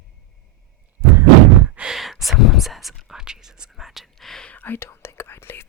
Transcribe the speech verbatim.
Someone says, oh Jesus, imagine. I don't think I'd leave